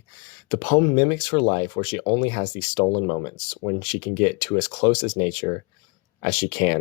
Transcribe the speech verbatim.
The poem mimics her life where she only has these stolen moments when she can get to as close as nature as she can